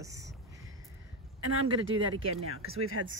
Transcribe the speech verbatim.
And I'm gonna do that again now because we've had